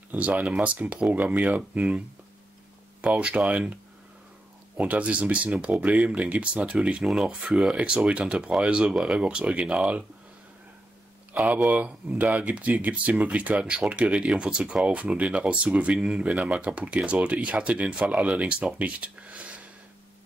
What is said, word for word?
seinem maskenprogrammierten Baustein. Und das ist ein bisschen ein Problem, den gibt es natürlich nur noch für exorbitante Preise bei Revox Original. Aber da gibt es die Möglichkeit, ein Schrottgerät irgendwo zu kaufen und den daraus zu gewinnen, wenn er mal kaputt gehen sollte. Ich hatte den Fall allerdings noch nicht.